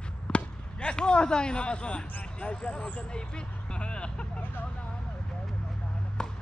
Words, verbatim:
Yes! Oh, saan yung napasok? Nice shot, nice shot, naipit.